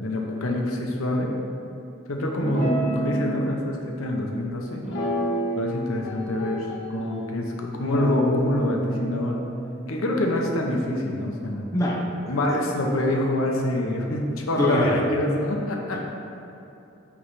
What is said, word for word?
el apocalipsis suave. Otro como, como dices, ¿no? Fue escrita en dos mil doce. Parece interesante ver cómo, que es, cómo, lo, cómo lo vaticinaban. Que creo que no es tan difícil, ¿no? O sea, nah. Marx lo predijo hace un chorro de años, ¿no?